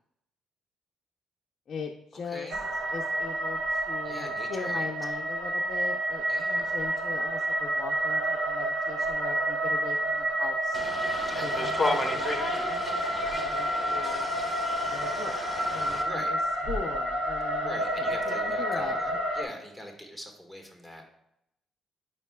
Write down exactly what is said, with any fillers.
It Okay. just is able Yeah, to get clear your my mind a little bit. It turns Yeah. into almost like a walking type of meditation where I can get away from the house for a There's little twelve, I bit need three now. and go to my work or go to Right. school or go Right, and you to have to, pick you my know, daughter kinda up. yeah, you gotta get yourself away from that